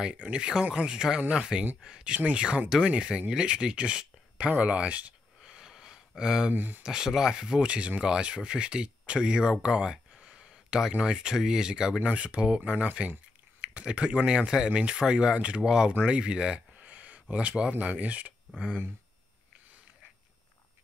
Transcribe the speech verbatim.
And if you can't concentrate on nothing, it just means you can't do anything. You're literally just paralysed. Um, that's the life of autism, guys, for a fifty-two year old guy diagnosed two years ago with no support, no nothing. They put you on the amphetamines, throw you out into the wild and leave you there. Well, that's what I've noticed. Um,